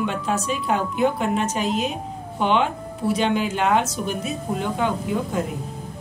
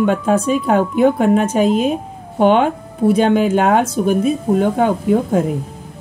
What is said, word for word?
बतासे का उपयोग करना चाहिए और पूजा में लाल सुगंधित फूलों का उपयोग करें।